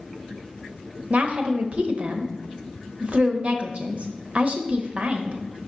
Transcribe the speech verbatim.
Not having repeated them through negligence, I should be fined